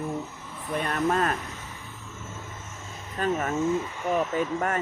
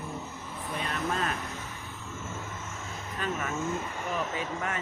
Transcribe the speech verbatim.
สวยงามมากข้างหลังก็เป็นบ้าน